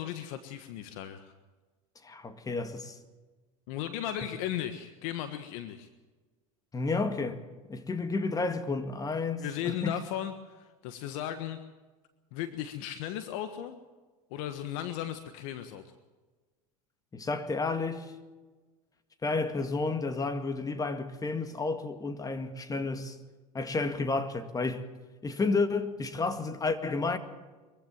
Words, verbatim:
so richtig vertiefen, die Frage. Ja, okay, das ist... Also geh mal wirklich in dich. Geh mal wirklich in dich. Ja, okay. Ich gebe, gebe drei Sekunden. Eins. Wir reden davon, dass wir sagen, wirklich ein schnelles Auto oder so ein langsames, bequemes Auto. Ich sag dir ehrlich, ich wäre eine Person, der sagen würde, lieber ein bequemes Auto und ein schnelles, einen schnellen Privatjet. Weil ich, ich finde, die Straßen sind allgemein